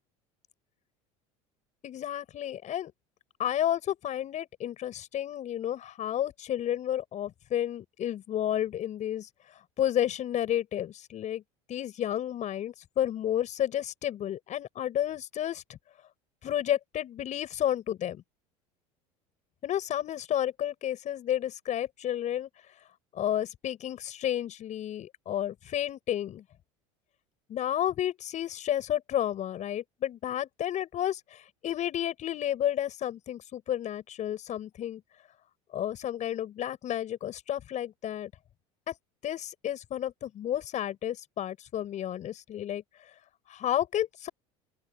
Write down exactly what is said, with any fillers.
Exactly. And I also find it interesting, you know, how children were often involved in these possession narratives. Like these young minds were more suggestible, and adults just projected beliefs onto them. You know, some historical cases they describe children uh, speaking strangely or fainting. Now we'd see stress or trauma, right? But back then it was immediately labeled as something supernatural, something or some kind of black magic or stuff like that. And this is one of the most saddest parts for me, honestly. Like, how can